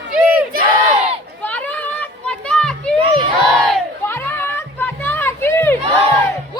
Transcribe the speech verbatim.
भारत माता की जय, भारत माता की जय।